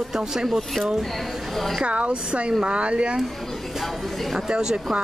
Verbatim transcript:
Botão sem botão, calça e malha, até o G quatro.